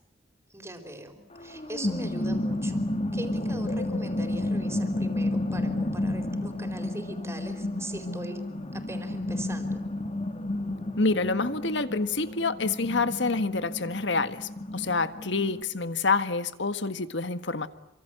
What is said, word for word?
Ya veo. Eso me ayuda mucho. ¿Qué indicador recomendarías revisar primero para comparar el- los canales digitales si estoy apenas empezando? Mira, lo más útil al principio es fijarse en las interacciones reales, o sea, clics, mensajes o solicitudes de información.